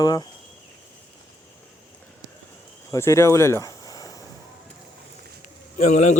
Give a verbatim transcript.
ശരിയാവൂലല്ലോ. ഞങ്ങളങ്ങ്